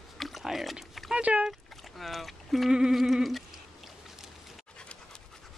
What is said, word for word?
I'm tired. Hi, Jack. Hello.